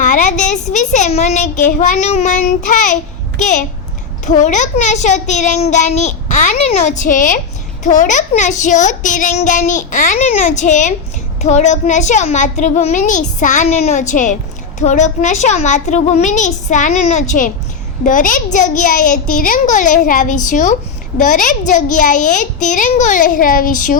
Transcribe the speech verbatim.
મારા દેશ વિશે મને કહેવાનું મન થાય કે થોડોક નશો તિરંગાની આનનો છે, થોડોક નશો તિરંગાની આનનો છે, થોડોક નશો માતૃભૂમિની શાનનો છે, થોડોક નશો માતૃભૂમિની શાનનો છે. દરેક જગ્યાએ તિરંગો લહેરાવીશું, દરેક જગ્યાએ તિરંગો લહેરાવીશું.